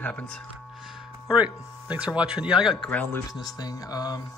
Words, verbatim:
Happens. All right, thanks for watching. Yeah, I got ground loops in this thing. Um,